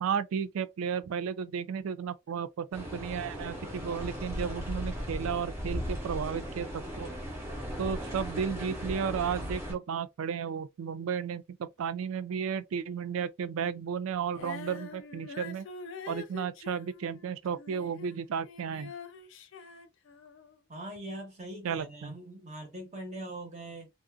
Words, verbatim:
हाँ ठीक है, प्लेयर पहले तो देखने से उतना प- पसंद तो नहीं आया किसी को, लेकिन जब उन्होंने खेला और खेल के प्रभावित किया सबको, तो सब दिल जीत लिया। और आज देख लो कहाँ खड़े हैं वो, मुंबई इंडियंस की कप्तानी में भी है, टीम इंडिया के बैकबोन है, ऑलराउंडर में, And फिनिशर with में, और इतना forever अच्छा अभी चैंपियंस ट्रॉफी है वो भी trembling जिता के आए in हैं। your shadow। हाँ ये आप सही क्या कह रहे लगता हैं, है? हम हार्दिक पांड्या हो गए,